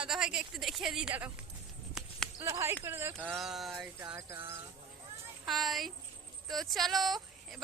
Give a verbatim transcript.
দাদা ভাইকে একটু দেখিয়ে দিই, দাঁড়াও। হাই করে দাও। High tata. হাই। তো চলো